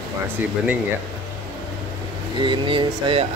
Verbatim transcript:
Masih bening ya. Ini saya